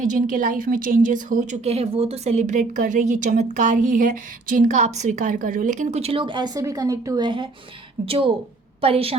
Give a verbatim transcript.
जिनके लाइफ में चेंजेस हो चुके हैं वो तो सेलिब्रेट कर रहे हैं, ये चमत्कार ही है जिनका आप स्वीकार कर रहे हो। लेकिन कुछ लोग ऐसे भी कनेक्ट हुए हैं जो परेशान